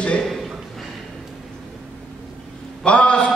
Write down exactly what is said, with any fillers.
से पांच